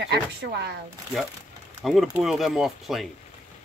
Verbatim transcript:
They're so, extra wild. Yep. I'm going to boil them off plain.